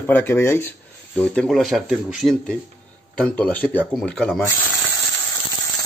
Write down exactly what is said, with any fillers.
Para que veáis, donde tengo la sartén luciente, tanto la sepia como el calamar,